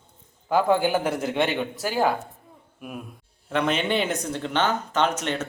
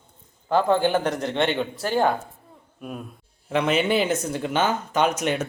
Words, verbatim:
பாப்பாவுக்கு எல்லாம் தெரிஞ்சிருக்கு. Very good. சரியா? ம் நம்ம என்ன என்ன செஞ்சுக்கணும்னா தாளத்தில் எடுத்து